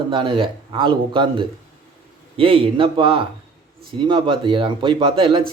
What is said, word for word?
இருந்தானுங்க ஆள் உட்காந்து. ஏய் என்னப்பா சினிமா பார்த்து அங்கே போய் பார்த்தா எல்லாம்